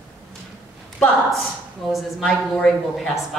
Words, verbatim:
But, Moses, my glory will pass by.